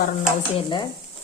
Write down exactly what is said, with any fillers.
வரணும்னு அவசியம் இல்லை.